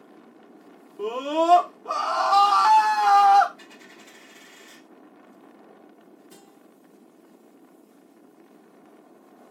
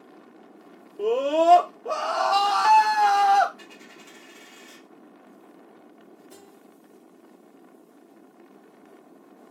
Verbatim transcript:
(no speech)